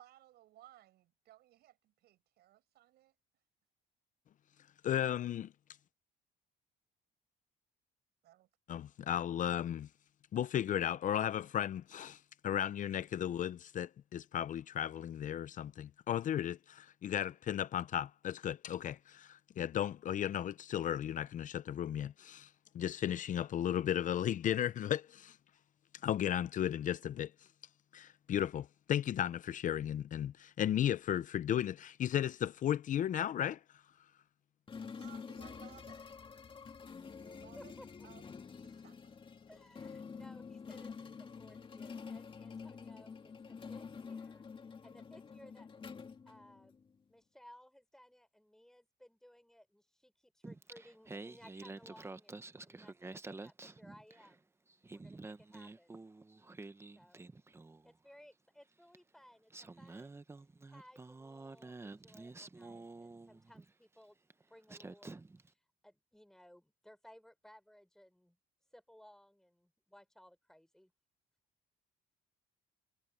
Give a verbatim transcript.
bottle of wine, don't you have to pay tariffs on it? Um, oh, I'll um, we'll figure it out, or I'll have a friend around your neck of the woods that is probably traveling there or something. Oh, there it is. You got it pinned up on top. That's good. Okay. Yeah, don't. Oh, yeah, no, it's still early. You're not going to shut the room yet. Just finishing up a little bit of a late dinner, but I'll get onto it in just a bit. Beautiful. Thank you, Donna, for sharing, and and, and Mia for, for doing it. You said it's the fourth year now, right? No, he said this is the fourth year. Antonio, it's the fifth year. And the fifth year that uh, Michelle has done it and Mia's been doing it and she keeps recruiting. Hej, jag gillar inte att prata så jag ska sjunga istället. Himlen är oskyldigt blå, som ögon när barnen är små. Slut. You know, their favorite beverage and sip along and watch all the crazy.